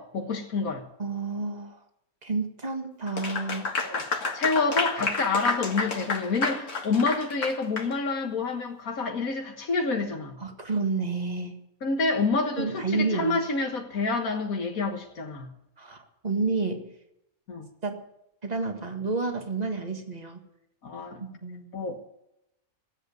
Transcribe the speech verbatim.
먹고 싶은 걸 어, 괜찮다. 채워서 각자 알아서 음료 제공해. 왜냐면 엄마도 얘가 목말라요 뭐 하면 가서 일일이 다 챙겨줘야 되잖아. 아, 그렇네. 근데 엄마들도 좀 솔직히 차 다행이네. 마시면서 대화 나누고 얘기하고 싶잖아. 언니, 응. 진짜 대단하다. 노화가 장난이 아니시네요. 아, 뭐